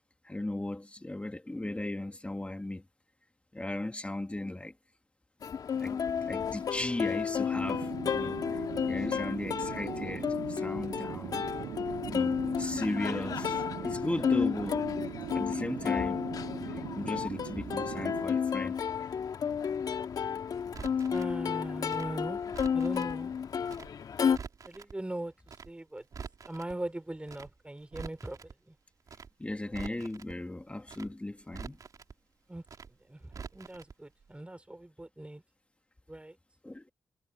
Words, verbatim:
I don't know what uh, whether whether you understand what I mean. You aren't sounding like like like the G I used to have. You know, you aren't sounding excited. You sound down. You know, serious. It's good though, but at the same time, I'm just a little bit concerned for a friend. Uh, well, I don't know. I really don't know what to say, but am I audible enough? Can you hear me properly? Yes, I can hear you very well. Absolutely fine. Okay, then. I think that's good, and that's what we both need, right?